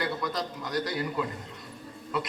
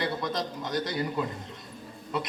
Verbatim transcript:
లేకపోతే అదైతే ఎన్నుకోండి. ఓకే.